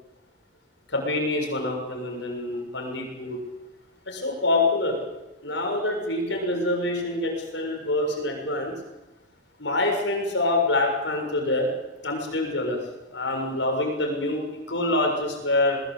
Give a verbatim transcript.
Kabini is one of them, and then Bandipur. It's so popular. Now that weekend reservation gets filled works in advance, my friends saw Black Panther there. I'm still jealous. I'm loving the new eco lodges where